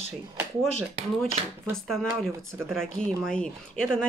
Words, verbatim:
коже ночью восстанавливаться, дорогие мои. Это